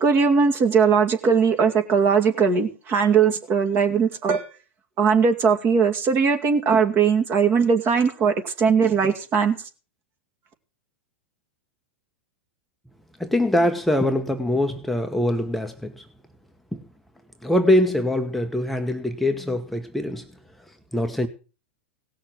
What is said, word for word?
Could humans physiologically or psychologically handle the levels of hundreds of years? So, do you think our brains are even designed for extended lifespans? I think that's uh, one of the most uh, overlooked aspects. Our brains evolved uh, to handle decades of experience, not centuries.